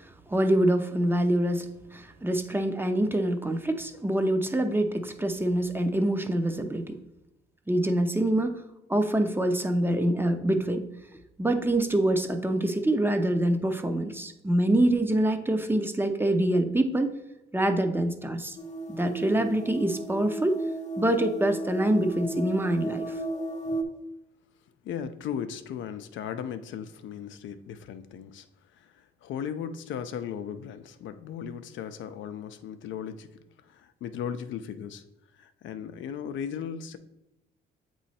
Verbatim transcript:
Hollywood often value res- restraint and internal conflicts. Bollywood celebrate expressiveness and emotional visibility. Regional cinema often falls somewhere in uh, between, but leans towards authenticity rather than performance. Many regional actor feels like a real people rather than stars. That reliability is powerful, but it blurs the line between cinema and life. Yeah, true, it's true, and stardom itself means di- different things. Hollywood stars are global brands, but Bollywood stars are almost mythological, mythological figures. And you know, regional st-